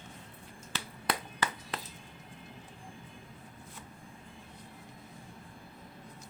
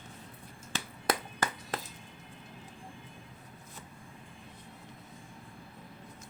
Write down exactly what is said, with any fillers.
(no speech)